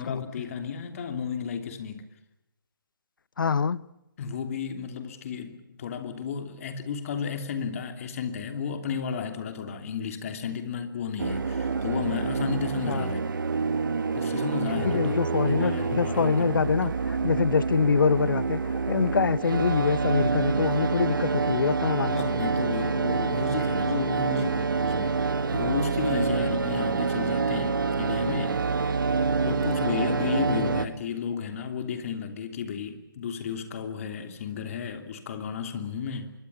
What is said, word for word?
का वो तरीका नहीं आया था, मूविंग लाइक ए स्नेक। हाँ हाँ। वो भी मतलब उसकी थोड़ा बहुत वो ex- उसका जो एसेंट है एसेंट है वो अपने वाला है, थोड़ा थोड़ा इंग्लिश का एसेंट इतना वो नहीं है, तो वो हमें आसानी से समझ आ हाँ, रहा है। उससे समझ आया ना, जो तो जो फिर फॉरेनर मैं जो उसको फॉरेनर गाते हैं ना, जैसे जस्टिन बीबर वगैरह गाते हैं, उनका एसेंट भी यूएस अमेरिकन है, तो हमें थोड़ी दिक्कत होती है, ये बात तो मैं मानता हूँ। तभी तो वो वो म्यूजिक है ना, जो वो म्यूजिक होता है उसमें, वो उसकी वजह से यहाँ पे चल जाते हैं इंडिया में। और कुछ भाई अब ये भी हो गया कि लोग है ना वो देखने लग गए कि भाई दूसरे उसका वो है सिंगर है, उसका गाना सुनूं मैं,